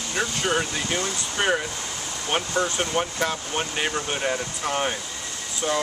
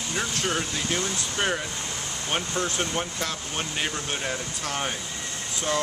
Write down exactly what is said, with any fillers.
nurture the human spirit, one person, one cup, one neighborhood at a time. So